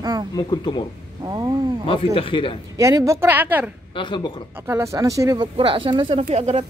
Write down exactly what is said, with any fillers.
اه ممكن تمر. اه ما أوكي. في تاخير يعني يعني بكره اخر اخر بكره خلاص. انا شيلي بكره عشان لسه انا في اجرات